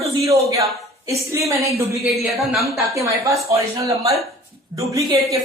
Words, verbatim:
to zero हो गया, इसलिए मैंने एक डुप्लीकेट लिया था नम, ताकि हमारे पास ओरिजिनल नंबर डुप्लीकेट के